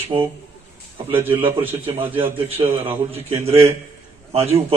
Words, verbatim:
देशमुख, आपल्या जिल्हा परिषदचे माजी अध्यक्ष राहुलजी केंद्रे, माजी